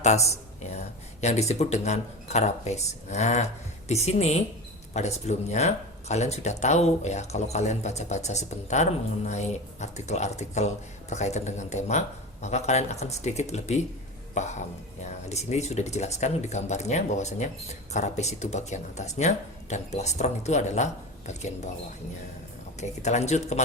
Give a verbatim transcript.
atas ya, yang disebut dengan carapace. Nah, di sini pada sebelumnya kalian sudah tahu ya, kalau kalian baca-baca sebentar mengenai artikel-artikel berkaitan dengan tema, maka kalian akan sedikit lebih paham ya. Di sini sudah dijelaskan di gambarnya bahwasanya carapace itu bagian atasnya dan plastron itu adalah bagian bawahnya. Oke, kita lanjut ke